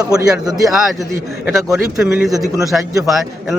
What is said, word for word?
করি আর যদি আয় যদি এটা গরিব ফ্যামিলি যদি কোনো সাহায্য পায়